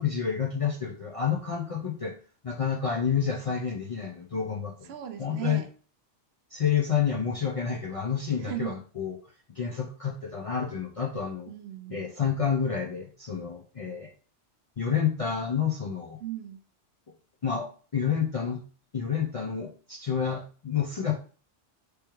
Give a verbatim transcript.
字を描き出してるという、あの感覚ってなかなかアニメじゃ再現できないの、ドーゴンバトル。そうです本当にね。声優さんには申し訳ないけど、あのシーンだけはこう原作勝ってたなというのと、あとあの、うんえー、さんかんぐらいでその、えー、ヨレンタのその、うん、まあヨレンタのヨレンタの父親の姿